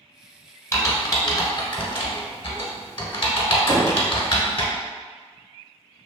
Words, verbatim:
(no speech)